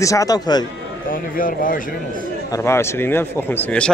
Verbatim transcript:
دي شحال عطاوك هذه؟ عطاوني فيها أربعة وعشرين ونص. أربعة وعشرين ألف وخمسمية.